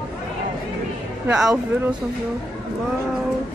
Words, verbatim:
Ja, elf euro of zo. Wow.